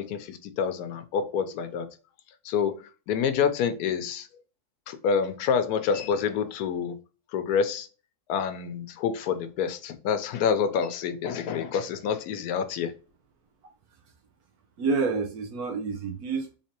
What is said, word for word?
making fifty thousand and upwards like that. So the major thing is um, try as much as possible to progress and hope for the best. That's that's what I'll say basically, because it's not easy out here. Yes, it's not easy. This